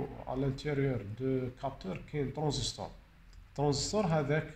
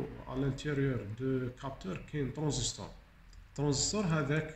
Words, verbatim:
à l'intérieur de capteur كاين ترانزستور. ترانزستور هذاك